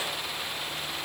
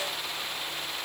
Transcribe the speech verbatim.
(no speech)